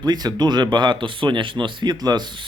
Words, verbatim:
Дуже багато сонячного світла,